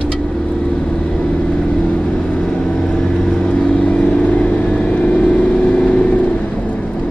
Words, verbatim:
(no speech)